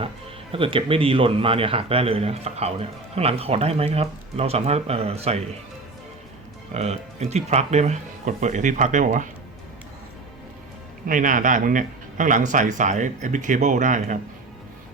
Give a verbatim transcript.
ถ้าเกิดเก็บไม่ดีหล่นมาเนี่ยหักได้เลยนะสักเขาเนี่ยข้างหลังถอดได้ไหมครับเราสามารถเอ่อใส่เอ่อ anti plug ได้ไหมกดเปิด anti plug ได้บอกว่าไม่น่าได้มั้งเนี่ยข้างหลังใส่สาย เอ บี cable ได้ครับ